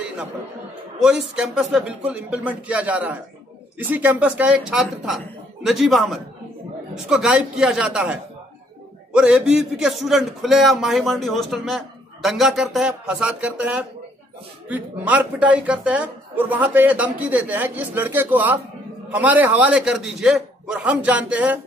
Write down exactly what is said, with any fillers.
वो इस कैंपस में बिल्कुल इम्प्लीमेंट किया जा रहा है। इसी कैंपस का एक छात्र था नजीब अहमद, इसको गायब किया जाता है और एबीवीपी के स्टूडेंट खुलेआम माही मंडी हॉस्टल में दंगा करते हैं, फसाद करते हैं, मार पिटाई करते हैं और वहां पे ये धमकी देते हैं कि इस लड़के को आप हमारे हवाले कर दीजिए और हम जानते हैं